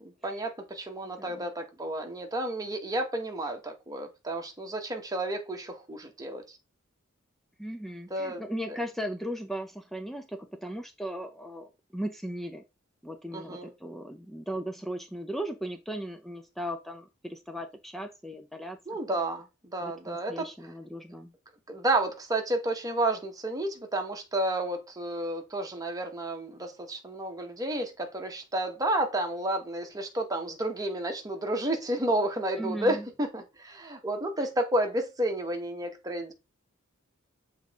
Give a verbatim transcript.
Понятно, почему она тогда Да. так была. Не, там я я понимаю такое, потому что, ну, зачем человеку еще хуже делать? Мгм. Да, Ну, мне д кажется, дружба сохранилась только потому, что, э, мы ценили вот именно вот Мгм. эту долгосрочную дружбу, и никто не не стал там переставать общаться и отдаляться. Ну да, да, Это да, это настоящая, наверно, дружба. к к да, вот, кстати, это очень важно ценить, потому что вот, э, тоже, наверно, достаточно много людей есть, которые считают: "Да, там, ладно, если что, там с другими начну дружить и новых найду", да? Мгм. Вот, ну, то есть такое обесценивание некоторое д